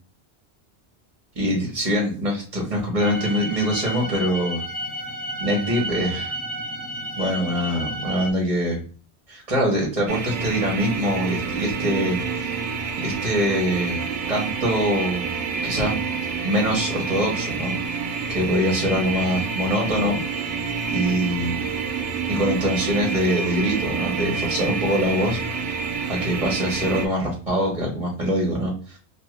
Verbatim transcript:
Y si bien no es, no es completamente mi, mi consumo, pero Neck Deep es, bueno, una, una banda que, claro, te, te aporta este dinamismo y este, y este, este canto quizás menos ortodoxo, ¿no? Que podría ser algo más monótono y, y con entonaciones de, de grito, ¿no? De forzar un poco la voz a que pase a ser algo más raspado que algo más melódico, ¿no?